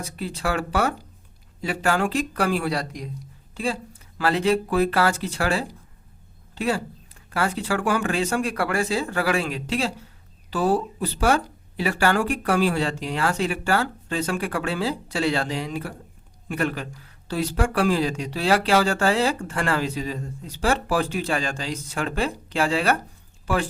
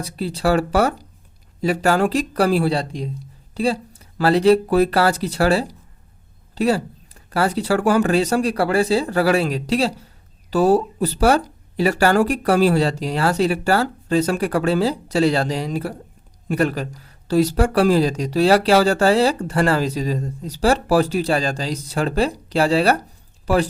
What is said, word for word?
की छड़ पर इलेक्ट्रॉनों की कमी हो जाती है। ठीक है, मान लीजिए कोई कांच की छड़ है, ठीक है, कांच की छड़ को हम रेशम के कपड़े से रगड़ेंगे, ठीक है, तो उस पर इलेक्ट्रॉनों की कमी हो जाती है। यहाँ से इलेक्ट्रॉन रेशम के कपड़े में चले जाते हैं निकल निकल कर, तो इस पर कमी हो जाती है। तो यह क्या हो जाता है, एक धन आवेशित हो जाता है, इस पर पॉजिटिव चार्ज आता है, इस छड़ पे क्या आ जाएगा, पॉजिटिव